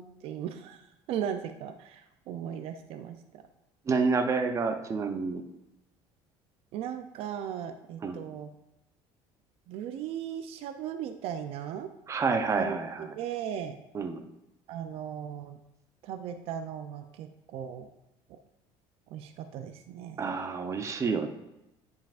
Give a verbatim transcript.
って今なぜか思い出してました。何鍋がちなみに。なんかえっうん。とブリしゃぶみたいなはいはいはい感じはでい。うん。あの食べたのが結構お美味しかったですね。ああ、美味しいよ。